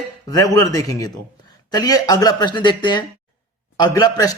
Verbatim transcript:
Regular देखेंगे तो। चलिए अगला प्रश्न देखते हैं। अगला प्रश्न